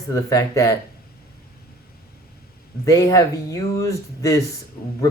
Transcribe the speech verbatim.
to the fact that they have used this